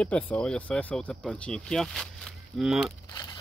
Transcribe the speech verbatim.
E aí pessoal, olha só essa outra plantinha aqui, ó. Uma